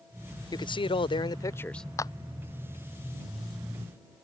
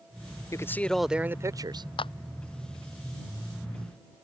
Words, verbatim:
You could see it all there in the pictures.